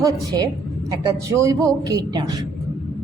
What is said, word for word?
হচ্ছে একটা জৈব কীটনাশক।